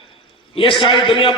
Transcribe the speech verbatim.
ये सारी दुनिया